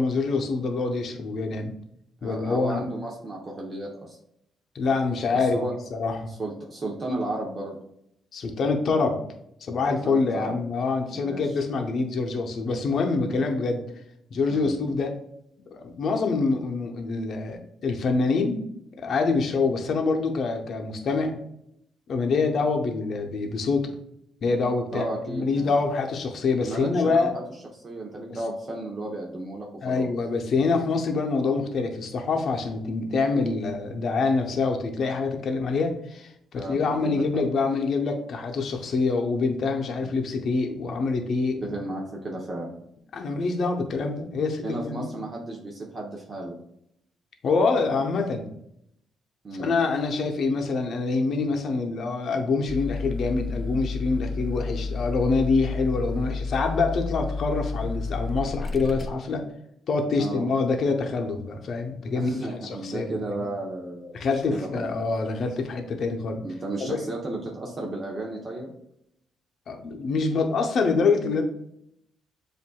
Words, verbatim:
مازوج الاسلوب ده بيقعد يشرب وينام، ولا هو هو عنده مصنع كحوليات اصلا. لا مش بس عارف دي هو الصراحة. سلط- سلطان العرب برضه. سلطان الطرب. صباح سلطان الفل يا الطرب. عم. اه انت شكلك كده ماشي. بتسمع جديد جورج وسوف، بس المهم بكلامك بجد. جورج وسوف ده معظم الم- ال- الفنانين عادي بيشربوا، بس انا برضو ك- كمستمع ببقى ليا دعوه بال- ب- بصوته، ليا دعوه بتاع، اه اكيد. ماليش دعوه بحياته الشخصيه. بس هنا مالكش دعوه بحياته بقى. الشخصيه، انت ليك دعوه بس بفنه اللي هو بيقدمه لك ايوه، وخلاص. بس هنا في مصر بقى الموضوع مختلف. الصحافه عشان ت- تعمل دعايه لنفسها وتلاقي حاجه تتكلم عليها، فتلاقيه بقى عمال فبتجيب لك يجيب لك بقى بقى، عمال يجيب لك حياته الشخصيه وبنتها مش عارف لبست ايه وعملت ايه. اتفق معاك في كده فعلا. انا ماليش دعوه بالكلام ده، هي الست هنا في اللي. مصر محدش بيسيب حد في حاله. هو آه، عامه. امم. فانا انا شايف ايه مثلا، انا يهمني مثلا ال- آه، البوم شيرين الاخير جامد، البوم شيرين الاخير وحش، آه، الاغنيه دي حلوه، الاغنيه وحشه. ساعات بقى بتطلع تخرف على الاس- على المسرح كده وهي في حفله، تقعد تشتم، اه. اه ده كده تخلف بقى، فاهم انت كده، دي مش ده شخصيه، كده بقى دخلت مشكله في بقى. اه دخلت في حته تاني خالص. انت مش طب الشخصيات اللي بتتاثر بالاغاني طيب؟ آه، مش بتاثر لدرجه ان